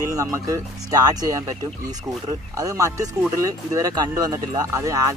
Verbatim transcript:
ഇതിൽ നമുക്ക് സ്റ്റാർട്ട് ചെയ്യാൻ പറ്റും ഈ സ്കൂട്ടർ. അത് മറ്റു സ്കൂട്ടറിൽ ഇതുവരെ കണ്ടുവന്നിട്ടില്ല. അത്